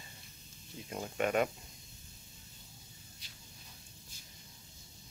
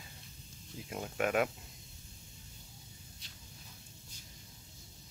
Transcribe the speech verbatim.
You can look that up.